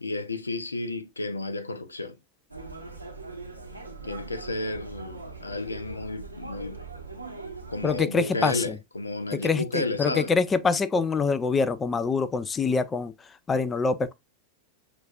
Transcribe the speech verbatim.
y es difícil que no haya corrupción. Tiene que ser alguien muy, muy ¿Pero qué crees que pase? ¿Qué crees que, ¿Pero qué crees que pase con los del gobierno, con Maduro, con Cilia, con Marino López?